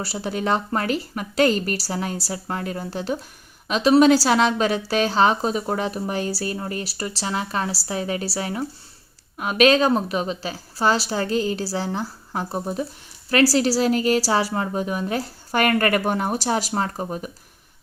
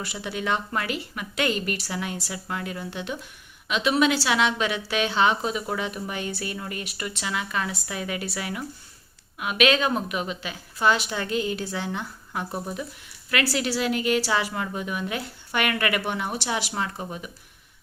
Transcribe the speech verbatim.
ಕ್ರೋಶದಲ್ಲಿ lock ಮಾಡಿ ಮತ್ತೆ ಈ ಬೀಡ್ಸನ್ನು ಇನ್ಸರ್ಟ್ ಮಾಡಿರುವಂಥದ್ದು. ತುಂಬಾ ಚೆನ್ನಾಗಿ ಬರುತ್ತೆ, ಹಾಕೋದು ಕೂಡ ತುಂಬ ಈಸಿ. ನೋಡಿ ಎಷ್ಟು ಚೆನ್ನಾಗಿ ಕಾಣಿಸ್ತಾ ಇದೆ ಡಿಸೈನು. ಬೇಗ ಮುಗ್ದೋಗುತ್ತೆ, ಫಾಸ್ಟಾಗಿ ಈ ಡಿಸೈನ್ನ ಹಾಕೋಬೋದು. ಫ್ರೆಂಡ್ಸ್, ಈ ಡಿಸೈನಿಗೆ ಚಾರ್ಜ್ ಮಾಡ್ಬೋದು ಅಂದರೆ ಫೈವ್ ಹಂಡ್ರೆಡ್ ಎಬೋ ನಾವು ಚಾರ್ಜ್ ಮಾಡ್ಕೋಬೋದು.